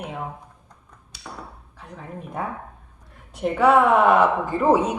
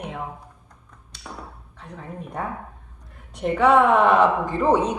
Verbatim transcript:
가죽 아닙니다. 제가 보기로 이